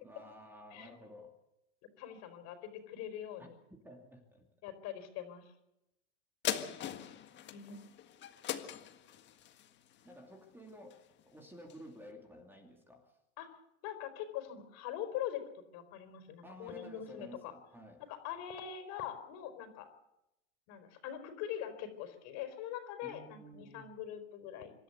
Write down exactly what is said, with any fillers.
ああ、なるほど。神様が当ててくれるようにやったりしてます。なんか特定の推しのグループがいるとかじゃないんですか？あ、なんか結構そのハロープロジェクトってわかります？なんかあ、モーニングわかりますわかります。娘とか。はい。なんかあれがの、なんか、なんだ、あのくくりが結構好きで、その中うーでなんかに、さんん。グループぐらい